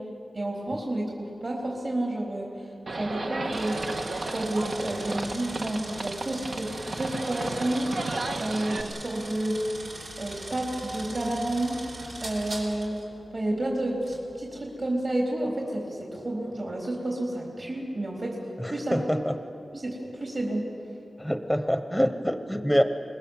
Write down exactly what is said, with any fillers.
Et en France, on les trouve pas forcément, genre, heu, ça dépend de soit de l'état de la vie, enfin, il y a trop de restauration, heu, tu sors de, heu, pâtes de tamari, heu, enfin, il y a plein de petits petits trucs comme ça et tout et en fait, ça c'est trop bon. Genre la sauce poisson, ça pue, mais en fait, plus ça pue, plus c'est plus c'est bon. Mais